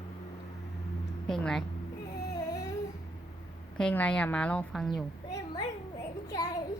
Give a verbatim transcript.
เพลงอะไรเพลงอะไรอ่ะมาลองฟังอยู่